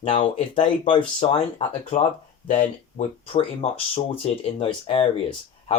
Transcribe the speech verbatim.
Now, if they both sign at the club, then we're pretty much sorted in those areas.